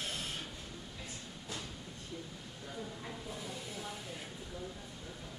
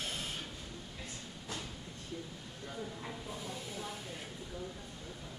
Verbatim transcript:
(no speech)